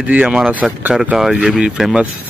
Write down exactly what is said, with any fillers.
जी हमारा शक्कर का ये भी फेमस